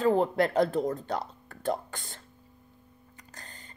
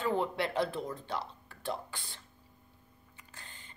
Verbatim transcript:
Robert adores duck, ducks.